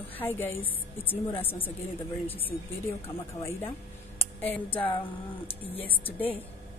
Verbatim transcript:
Hi guys, it's Limuras once again in the very interesting video kama kawaida. And um, yes, today